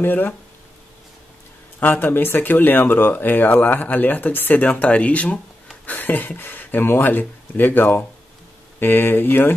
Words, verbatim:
câmera. Ah, também isso aqui eu lembro, ó, é alerta de sedentarismo. É mole? Legal. É, e antes